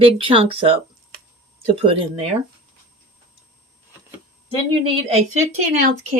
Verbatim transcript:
big chunks of to put in there. Then you need a fifteen ounce can